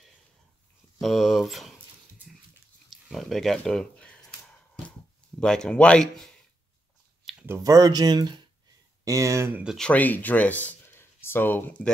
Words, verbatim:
of, they got the black and white, the virgin, and the trade dress. So that